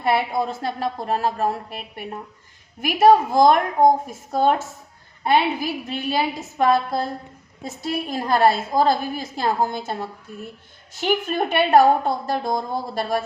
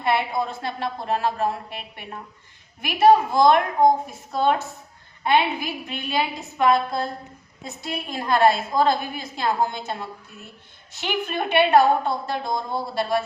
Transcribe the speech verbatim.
Hat और उसने अपना पुराना ब्राउन हैट पहना, with a world of skirts and with brilliant sparkle still in her eyes, और अभी भी उसकी आंखों में चमकती थी। She fluted out of the door, वो दरवाजे